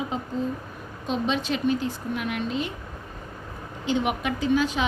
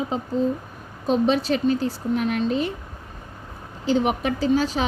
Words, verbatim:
పప్పు కొబ్బరి చట్నీ తీసుకున్నానండి. ఇది ఒక్కటి తిన్నా చాలు.